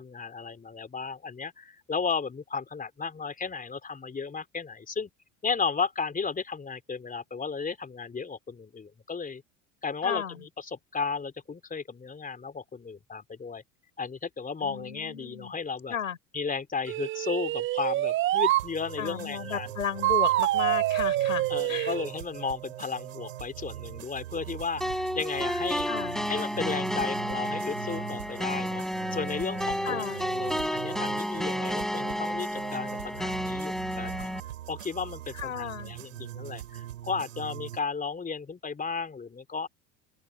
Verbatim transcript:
ำงานอะไรมาแล้วบ้างอันเนี้ยแล้วเราแบบมีความถนัดมากน้อยแค่ไหนเราทำมาเยอะมากแค่ไหนซึ่งแน่นอนว่าการที่เราได้ทำงานเกินเวลาแปลว่าเราได้ทำงานเยอะกว่าคนอื่นๆมันก็เลยกลายเป็นว่าเราจะมีค่ะประสบการณ์เราจะคุ้นเคยกับเนื้องานมากกว่าคนอื่นตามไปด้วยอันนี้ถ้าเกิดว่าอืมองในแง่ดีเนาะให้เราแบบค่ะมีแรงใจฮึดสู้กับความแบบยืดเยื้อในค่ะเรื่องแรมองแบบงงานพลังบวกมากๆค่ะเออก็เลยให้มันมองเป็นพลังบวกไว้ส่วนหนึ่งด้วยเพื่อที่ว่ายังไงอะให้ๆค่ะให้มันเป็นแรงใจของเราให้ฮึดสู้ต่อไปได้เนาะส่วนในเรื่องของกค่ะลุ่มงานเองอันเนี้ยทางที่ดียังไงเราควรจะต้องรีบจัดการกับปัญหานี้อยู่เหมือนกันเพราะคิดว่ามันเป็นปัญค่ะหาใหญ่จริงๆนั่นแหละก็อาจจะมีการร้องเรียนขึ้นไปบ้างหรือไม่ก็